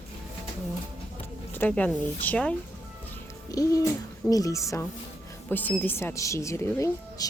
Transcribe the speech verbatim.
трав'яний чай і меліса по сімдесят шість гривень,